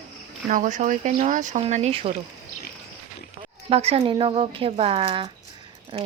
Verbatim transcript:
Nogo sogi kaino songnani suru. Baksani nogo kheba